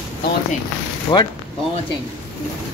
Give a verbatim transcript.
Thorting. What? Thorting.